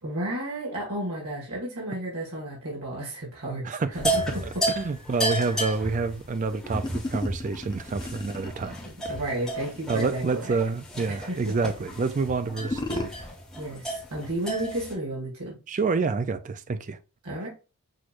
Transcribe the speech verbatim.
Right? Uh, oh my gosh, every time I hear that song, I think about Austin Powers. Well, we have uh, we have another topic of conversation now for another time. Right. Thank you. For uh, let, let's uh yeah exactly. Let's move on to verse three. Yes. Um, do you want to read this one or you want me to? Sure. Yeah, I got this. Thank you. All right.